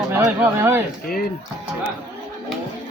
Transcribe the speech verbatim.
ไม่เฮ้ยพ่อไม่เฮ้ยกิน